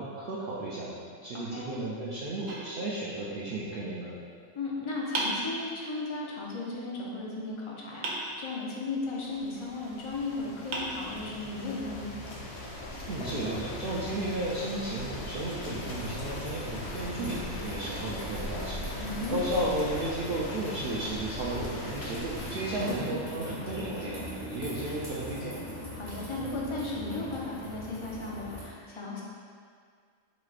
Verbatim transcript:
科考对象，实地机会呢更深入，筛选和培训也更严格。嗯，那长期参加常见志愿者或者进行考察呀，这样的经历在申请相关的专业或者科研岗位时有没有用？嗯，是的，这种经历在申请本身对于相关专业和科研具体也是非常有价值。高校和研究机构重视实际操作，能结合这些项目呢，更容易建立，也有机会获得推荐。好的，但如果暂时没有办法参加线下项目，想要